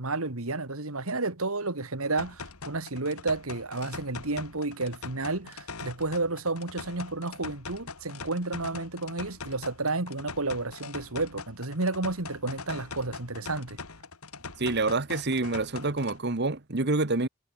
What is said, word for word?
malo, el villano. Entonces imagínate todo lo que genera una silueta que avanza en el tiempo y que al final, después de haberlo usado muchos años por una juventud, se encuentra nuevamente con ellos y los atraen con una colaboración de su época. Entonces mira cómo se interconectan las cosas, interesante. Sí, la verdad es que sí, me resulta como que un boom. Yo creo que también